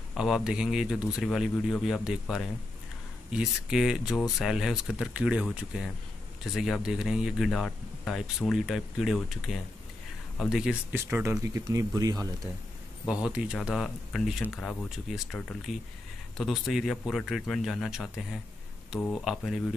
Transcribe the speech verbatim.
अब आप देखेंगे जो दूसरी वाली वीडियो भी आप देख पा रहे हैं, इसके जो सेल है उसके अंदर कीड़े हो चुके हैं। जैसे कि आप देख रहे हैं ये गिंडाट टाइप, सूंडी टाइप कीड़े हो चुके हैं। अब देखिए इस, इस टर्टल की कितनी बुरी हालत है, बहुत ही ज़्यादा कंडीशन ख़राब हो चुकी है इस टर्टल की। तो दोस्तों यदि आप पूरा ट्रीटमेंट जानना चाहते हैं तो आप मेरे वीडियो